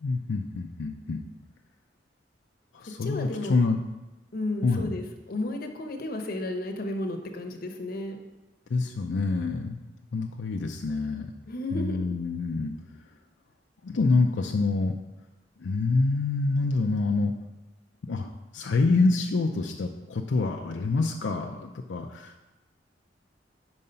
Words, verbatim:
うんうんうんうんうん。あ、こっちそれは貴重はでもなうん、はい。そうです。思い出込みで忘れられない食べ物って感じですね。ですよね。なかなかいいですね。うーん。あとなんかその、うーん、なんだろうな、あの、あ、再現しようとしたことはありますか？とか、